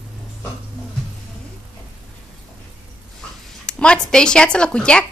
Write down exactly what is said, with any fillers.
Moți, te ieși, ia-ți la cutea.